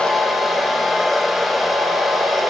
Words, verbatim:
(no speech)